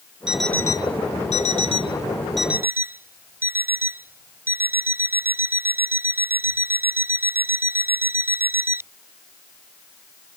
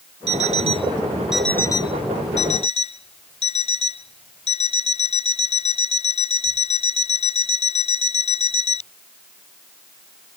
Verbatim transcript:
(no speech)